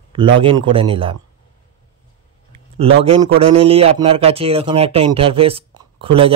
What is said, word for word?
Login করে নিলাম। Login করে নিলেই আপনার কাছে এরকম একটা ইন্টারফেস খুলে